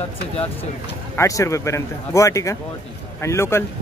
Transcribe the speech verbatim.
सातशे ते आठशे रुपये आठशे रुपयेपर्यंत. गुवाहाटी का? आणि लोकल